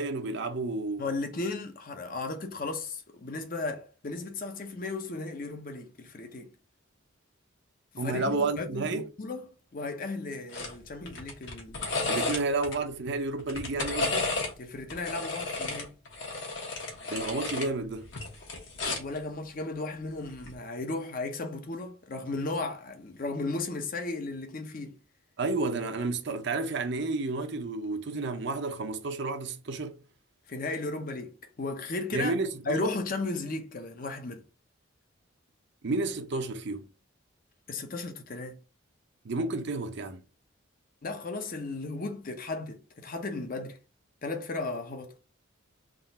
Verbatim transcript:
وبيلعبوا. هو الاثنين اعتقد خلاص بنسبه بنسبه تسعة وتسعين في المية وصلوا نهائي اليوروبا ليج الفرقتين. هم هيلعبوا فريقهم بعض في هياخدوا النهائي. البطوله وهيتاهل للتشامبيونز ليج. الاثنين هيلعبوا بعض في نهائي اليوروبا ليج يعني قصدك؟ الفرقتين هيلعبوا بعض في النهائي. ده يبقى ماتش جامد ده. ولا كان ماتش جامد، واحد منهم هيروح هيكسب بطوله رغم ان هو رغم الموسم السيء اللي الاثنين فيه. ايوه ده انا انا مستغرب، انت عارف يعني ايه يونايتد وتوتنهام واحده خمستاشر واحده ستاشر في نهائي اليوروبا ليج، وغير يا مين كده ال هيروحوا ستاشر؟ تشامبيونز ليج كمان واحد منهم. مين ال ستاشر فيهم؟ ال ستاشر توتنهام. دي ممكن تهوت يا عم. لا خلاص الهبوط اتحدد اتحدد من بدري، ثلاث فرق هبطوا.